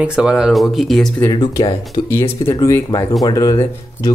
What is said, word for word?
एक सवाल आ रहा होगा कि E S P thirty two क्या है। तो E S P thirty two एक माइक्रो कंट्रोलर है जो